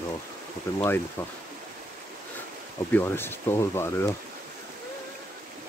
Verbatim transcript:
So I've been lying for, I'll be honest, it's probably about an hour.